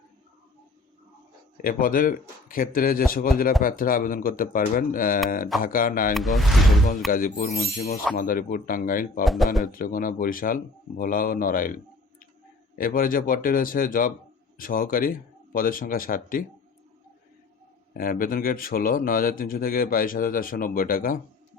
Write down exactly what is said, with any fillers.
এ পদের ক্ষেত্রে যে সকল জেলা প্রার্থীরা আবেদন করতে পারবেন: ঢাকা, নারায়ণগঞ্জ, কিশোরগঞ্জ, গাজীপুর, মুন্সিগঞ্জ, মাদারীপুর, টাঙ্গাইল, পাবনা, নেত্রকোনা, বরিশাল, ভোলা ও নড়াইল। এরপরে যে পদটি রয়েছে জব সহকারী, পদের সংখ্যা ষাটটি, বেতন গ্রেড ষোলো, নয় হাজার তিনশো থেকে বাইশ হাজার চারশো নব্বই টাকা।